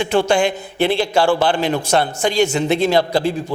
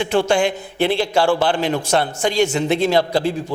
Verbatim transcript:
होता है, यानी कि कारोबार में नुकसान। सर ये ज़िंदगी में आप कभी भी